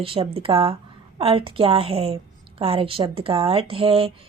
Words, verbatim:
शब्द का अर्थ क्या है? कारक शब्द का अर्थ है